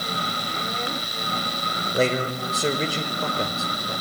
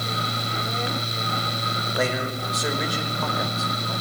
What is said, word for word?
Later, Sir Richard Hawkins.